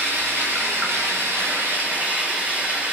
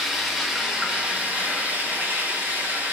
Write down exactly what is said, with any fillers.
(no speech)